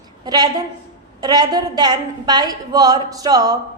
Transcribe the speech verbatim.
rather rather than by war stop